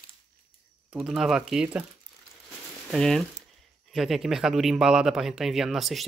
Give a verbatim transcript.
Tudo na vaqueta. Tá vendo? Já tem aqui mercadoria embalada pra gente tá enviando na sexta